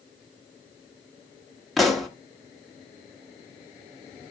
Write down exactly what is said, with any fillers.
(no speech)